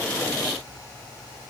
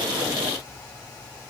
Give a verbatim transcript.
(no speech)